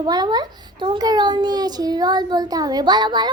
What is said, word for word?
বলো বলো, তোমাকে রোল নিয়েছি, রোল বলতে হবে, বলো বলো।